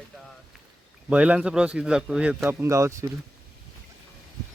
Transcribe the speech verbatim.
बैलांचा प्रवास किती दाखवू हे आपण गावात शिरू.